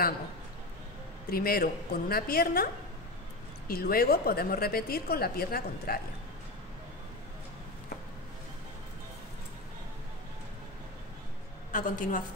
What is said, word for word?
Primero con una pierna y luego podemos repetir con la pierna contraria. A continuación,